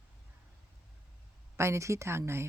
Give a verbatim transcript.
ไปในทิศทางไหน